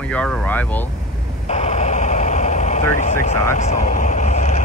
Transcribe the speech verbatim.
Yard arrival, thirty-six axle.